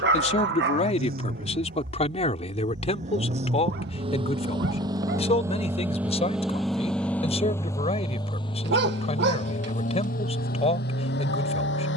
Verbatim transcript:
and served a variety of purposes, but primarily they were temples of talk and good fellowship. They sold many things besides coffee, and served a variety of purposes, but primarily they were temples of talk and good fellowship.